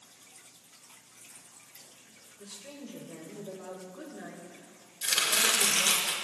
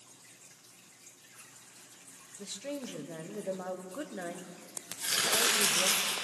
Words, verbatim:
The stranger then had allowed good night.